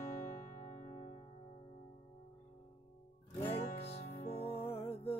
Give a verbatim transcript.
Thanks for the